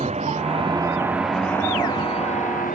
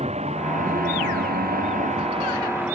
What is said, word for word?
(no speech)